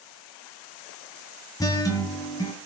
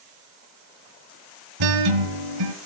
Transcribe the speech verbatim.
(no speech)